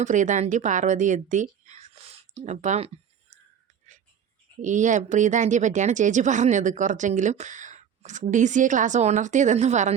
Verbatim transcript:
പ്രീതാൻറ്റി പാർവതി എത്തി. അപ്പം ഈ പ്രീതാൻറ്റിയെ പറ്റിയാണ് ചേച്ചി പറഞ്ഞത്, കുറച്ചെങ്കിലും ഡി സി എ ക്ലാസ് ഉണർത്തിയതെന്ന് പറഞ്ഞു.